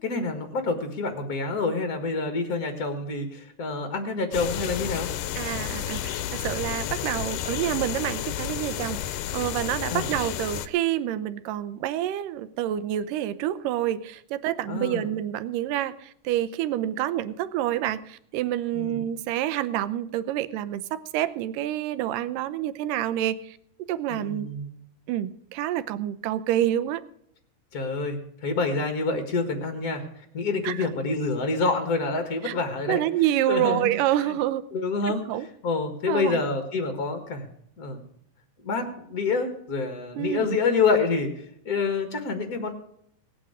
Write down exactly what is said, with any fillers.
Cái này là nó bắt đầu từ khi bạn còn bé rồi hay là bây giờ đi theo nhà chồng thì, ờ, ăn theo nhà chồng hay là như nào? À, à, thật sự là bắt đầu ở nhà mình á bạn, chứ hông phải ở nhà chồng. Ờ, và nó đã bắt đầu từ khi mà mình còn bé, từ nhiều thế hệ trước rồi, cho tới tận bây giờ À. mình vẫn diễn ra. Thì khi mà mình có nhận thức rồi á bạn, thì Ừm. mình sẽ hành động từ cái việc là mình sắp xếp những cái đồ ăn đó nó như thế nào nè. Nói chung là, Ừm. ừm, khá là cồng cầu kỳ luôn á. Trời ơi, thấy bày ra như vậy chưa cần ăn nha, nghĩ đến cái việc mà đi rửa, đi dọn thôi là đã thấy vất vả rồi Nó đấy. đã nhiều rồi, ừ, Đúng kinh không? khủng. Ồ, thế Ờ. bây giờ khi mà có cả, ờ, bát đĩa rồi, à, nĩa Ừm. dĩa như vậy thì, ờ, chắc là những cái món